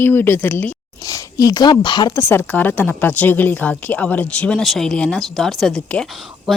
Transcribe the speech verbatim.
ಈ ವಿಡಿಯೋದಲ್ಲಿ ಈಗ ಭಾರತ ಸರ್ಕಾರ ತನ್ನ ಪ್ರಜೆಗಳಿಗಾಗಿ ಅವರ ಜೀವನ ಶೈಲಿಯನ್ನು ಸುಧಾರಿಸೋದಕ್ಕೆ